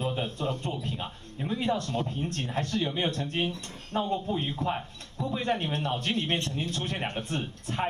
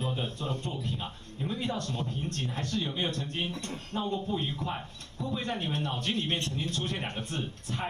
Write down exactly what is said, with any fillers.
多的作作品啊，有没有遇到什么瓶颈？还是有没有曾经闹过不愉快？会不会在你们脑筋里面曾经出现两个字“猜”？